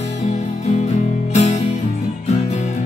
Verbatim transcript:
(no speech)